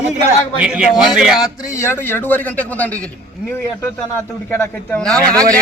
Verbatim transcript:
ರಾತ್ರಿ ಎರಡು ಎರಡೂವರೆ ಗಂಟೆಗೆ ಬಂದ್ರಿ. ನೀವು ಎಷ್ಟು ತನ ಹುಡುಕಾಡಕೈತೆ?